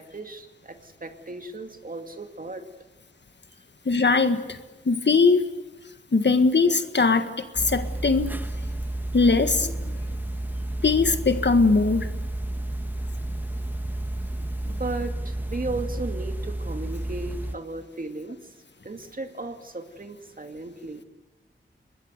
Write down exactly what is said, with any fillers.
Expectations also hurt. Right. We when we start accepting less, peace become more. But we also need to communicate our feelings instead of suffering silently.